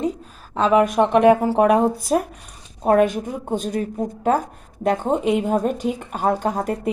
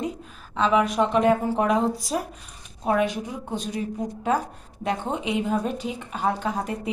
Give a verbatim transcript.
আবার সকালে এখন করা হচ্ছে কড়াইশুঁটির কচুরির পুরটা। দেখো এইভাবে ঠিক হালকা হাতে